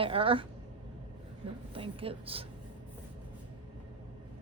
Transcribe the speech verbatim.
there. I don't think it's